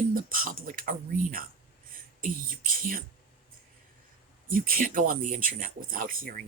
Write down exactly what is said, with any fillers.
in the public arena. You can't, you can't go on the internet without hearing